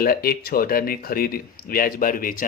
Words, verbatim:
એક છ અઢારની ખરીદી વ્યાજ બાર વેચાણ